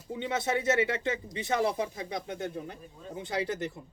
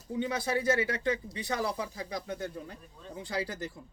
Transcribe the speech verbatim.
পূর্ণিমা শাড়ি যার এটা একটা বিশাল অফার থাকবে আপনাদের জন্য এবং শাড়িটা দেখুন